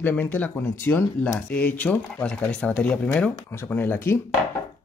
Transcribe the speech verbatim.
Simplemente la conexión la he hecho. Voy a sacar esta batería primero. Vamos a ponerla aquí.